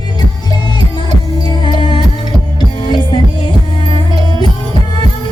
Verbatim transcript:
(no speech)